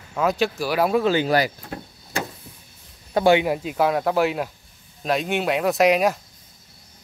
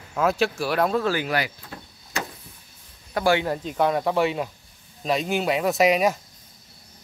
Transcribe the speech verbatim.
Đó, chất cửa đóng rất là liền lạc. Tá bi nè anh chị coi nè, tá bi nè. Nị nguyên bản toa xe nhá.